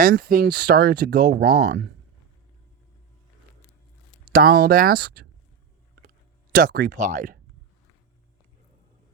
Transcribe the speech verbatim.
and things started to go wrong. Donald asked. Duck replied.